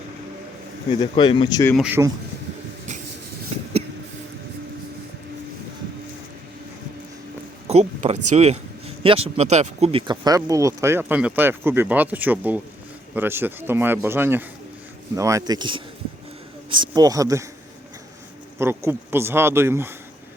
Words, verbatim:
від якої ми чуємо шум. Куб працює. Я ще пам'ятаю, в Кубі кафе було, та я пам'ятаю, в Кубі багато чого було. До речі, хто має бажання, давайте якісь спогади про Куб позгадуємо.